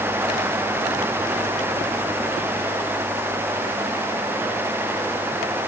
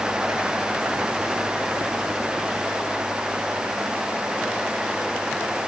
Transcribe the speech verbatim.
(no speech)